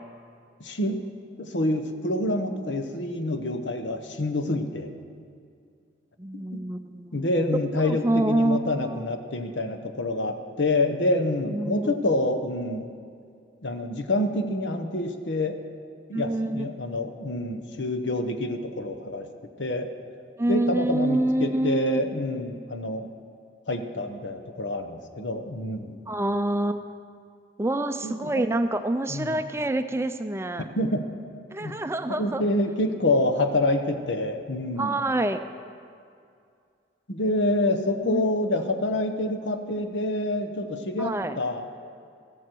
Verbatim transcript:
しそういうプログラムとか エスイー の業界がしんどすぎて、で、うん、体力的に持たなくなってみたいなところがあって、で、うん、もうちょっと、うん、あの時間的に安定してやす、あの、うん、就業できるところを探してて、で、たまたま見つけて、うん、あの入ったみたいなところがあるんですけど、うん、ああ、わあ、すごい、なんか面白い経歴ですね。で、結構働いてて、うん、はい。で、そこで働いてる過程で、ちょっと知り合っはい。た